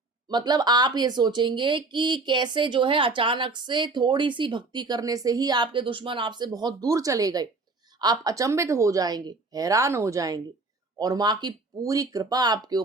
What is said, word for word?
मतलब आप ये सोचेंगे कि कैसे जो है अचानक से थोड़ी-सी भक्ति करने से ही आपके दुश्मन आपसे बहुत दूर चले गए। आप अचंभित हो जाएँगे, हैरान हो जाएँगे और माँ की पूरी कृपा आपके